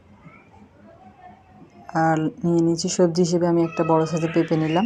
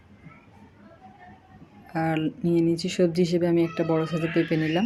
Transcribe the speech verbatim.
আর নিয়ে নিয়েছি সবজি হিসেবে আমি একটা বড় সাইজের পেঁপে নিলাম।